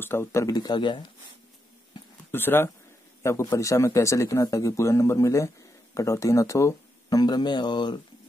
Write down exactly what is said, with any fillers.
उसका उत्तर भी लिखा गया है। दूसरा, आपको परीक्षा में कैसे लिखना ताकि पूरा नंबर मिले, कटौती न हो नंबर में और